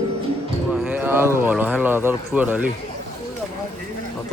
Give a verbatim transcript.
Hay áo rồi nó hay là tao phua đấy đi.